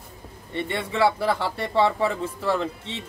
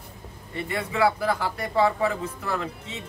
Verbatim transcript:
এই ড্রেসগুলো আপনারা হাতে পাওয়ার পরে বুঝতে পারবেন কি